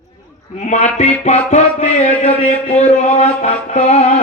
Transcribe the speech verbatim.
মাটি পাথর দিয়ে যদি পুরো থাকতো